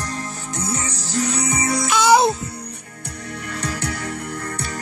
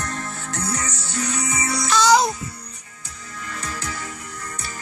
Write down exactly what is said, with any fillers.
Ow!